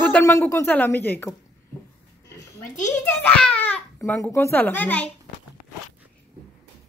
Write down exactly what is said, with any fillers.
¿Te gusta el mangú con salami, Jacob? ¿Mangú con salami? Bye bye.